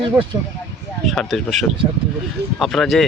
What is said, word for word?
বছর সাঁত্রিশ বছর। আপনারা যে